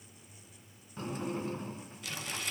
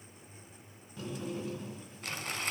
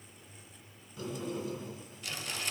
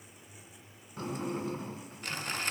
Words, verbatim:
(no speech)